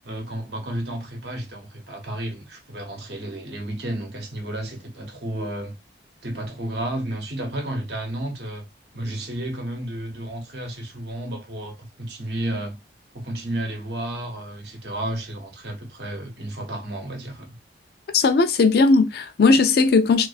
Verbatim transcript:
Euh, quand bah, quand j'étais en prépa, j'étais en prépa à Paris, donc je pouvais rentrer les les week-ends, donc à ce niveau-là, c'était pas trop, heu, c'était pas trop grave. Mais ensuite, après, quand j'étais à Nantes, heu, bah, j'essayais quand même de de rentrer assez souvent, bah, pour, heu, pour continuer, heu, pour continuer à les voir, heu, et cetera. J'essayais de rentrer à peu près, heu, une fois par mois, on va dire. Ça va, c'est bien. Moi, je sais que quand